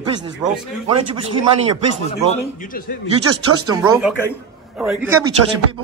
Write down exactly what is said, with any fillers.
business, bro. Why don't you just keep minding your business, bro? You just hit me. You just touched him, bro. Okay. All right. You can't be touching people.